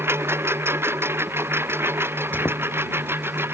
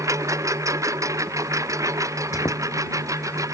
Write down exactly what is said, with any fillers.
(no speech)